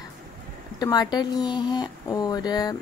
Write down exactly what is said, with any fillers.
टमाटर लिए हैं और